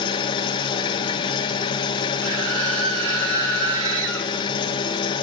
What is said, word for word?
(no speech)